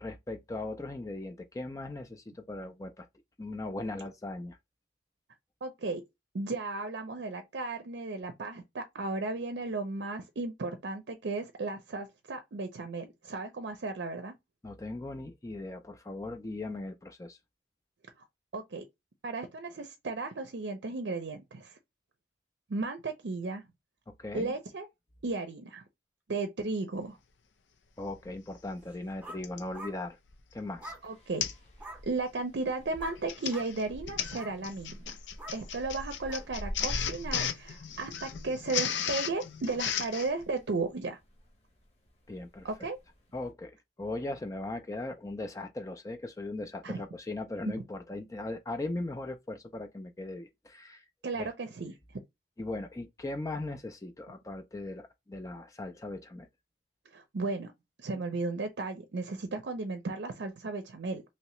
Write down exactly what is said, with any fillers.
Respecto a otros ingredientes, ¿qué más necesito para un buen pasti- una buena lasaña? Ok, ya hablamos de la carne, de la pasta. Ahora viene lo más importante que es la salsa bechamel. ¿Sabes cómo hacerla, verdad? No tengo ni idea. Por favor, guíame en el proceso. Ok, para esto necesitarás los siguientes ingredientes: mantequilla, Ok, leche y harina de trigo. ok, importante, harina de trigo, no olvidar. ¿Qué más? Ok, la cantidad de mantequilla y de harina será la misma. Esto lo vas a colocar a cocinar hasta que se despegue de las paredes de tu olla. Bien, ¿Ok? perfecto. Ok, olla se me van a quedar un desastre, lo sé que soy un desastre en la cocina, pero no importa. int- ha- Haré mi mejor esfuerzo para que me quede bien. Claro que Este, sí. y bueno, ¿y qué más necesito aparte de la, de la salsa bechamel? Bueno, se me olvidó un detalle. Necesitas condimentar la salsa bechamel.